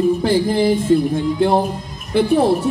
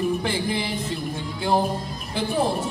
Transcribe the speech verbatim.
八溪寿天宫的做。